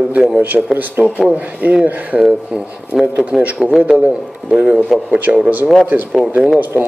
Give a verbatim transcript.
Димовича приступу, і ми ту книжку видали, бойовий випадок почав розвиватись, бо в дев'яностому